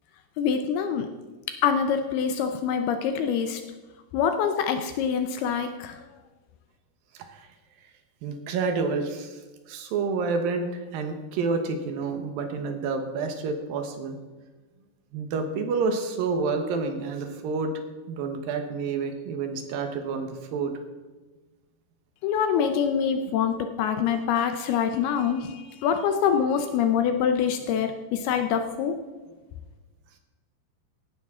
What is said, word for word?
Vietnam, another place of my bucket list. What was the experience like? Incredible. So vibrant and chaotic, you know, but in the best way possible. The people were so welcoming, and the food, don't get me even even started on the food. You are making me want to pack my bags right now. What was the most memorable dish there beside the food?